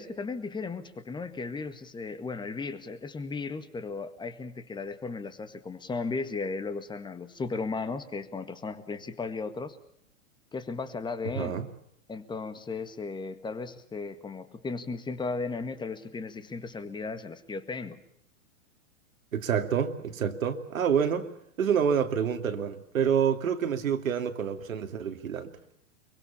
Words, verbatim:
Es que también difiere mucho, porque no ve que el virus es, eh, bueno, el virus es, es un virus, pero hay gente que la deforma y las hace como zombies y eh, luego salen a los superhumanos, que es como el personaje principal y otros, que es en base al A D N. Ajá. Entonces, eh, tal vez este, como tú tienes un distinto A D N al mío, tal vez tú tienes distintas habilidades a las que yo tengo. Exacto, exacto. Ah, bueno, es una buena pregunta, hermano. Pero creo que me sigo quedando con la opción de ser vigilante.